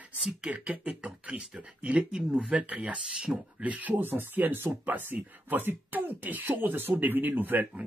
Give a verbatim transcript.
Si quelqu'un est en Christ, il est une nouvelle création. Les choses anciennes sont passées. Voici, toutes les choses sont devenues nouvelles.